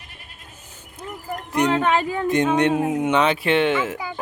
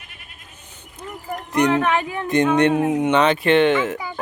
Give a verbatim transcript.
তিন তিন দিন না খেয়ে